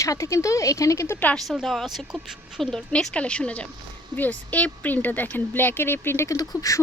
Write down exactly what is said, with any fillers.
সাথে কিন্তু এখানে কিন্তু টার্সেল দেওয়া আছে, খুব সুন্দর। নেক্সট কালেকশনে যাব ভিউয়ার্স, এই প্রিন্টটা দেখেন, ব্ল্যাকের এই প্রিন্টটা কিন্তু খুব